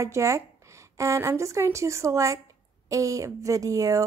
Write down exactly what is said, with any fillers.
project, and I'm just going to select a video